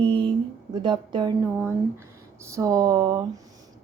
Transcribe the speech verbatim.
Good afternoon. So,